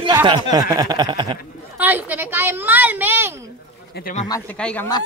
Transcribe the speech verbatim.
Ay, se me cae mal, men. Entre más mal te caigan, más